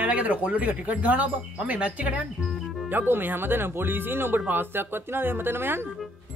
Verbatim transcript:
එයාලා ගෙදර කොල්ලෝ ටික ටිකට් ගහනවා බා. මම මේ මැච් එකට යන්නේ. යකෝ මේ හැමතැනම පොලිසියෙන් ඔබට පාස් එකක්වත් තියනවද හැමතැනම යන්න?